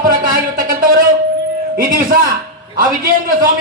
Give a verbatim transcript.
ಆಗಿರ್ತಕ್ಕಂಥವರು ಈ ದಿವಸ ಆ ವಿಜಯೇಂದ್ರ ಸ್ವಾಮಿ